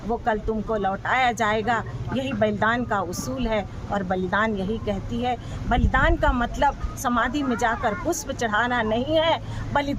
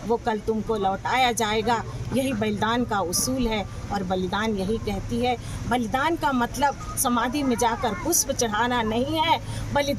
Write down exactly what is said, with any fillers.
वो कल तुमको लौटाया जाएगा। यही बलिदान का उसूल है और बलिदान यही कहती है। बलिदान का मतलब समाधि में जाकर पुष्प चढ़ाना नहीं है। बलिदान